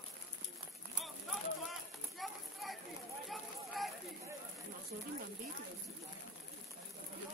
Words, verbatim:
Siamo stretti! Siamo stretti!